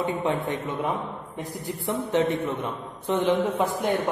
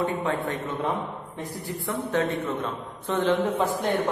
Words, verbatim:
fourteen point five kilogram. Next gypsum thirty kilogram. So, this is the first layer.